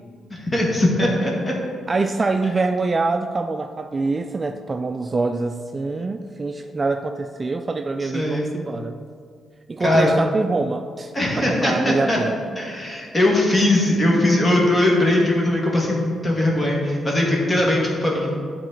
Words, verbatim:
Aí saí envergonhado, com a mão na cabeça, né? Tipo, a mão nos olhos assim, finge que nada aconteceu. Falei pra minha amiga, vamos Sei. embora. Encontrei a estátua em Cara, Roma pra comprar a miniatura. eu fiz, eu fiz, eu, eu lembrei de uma também que eu passei muita vergonha. Mas enfim, inteiramente culpa minha.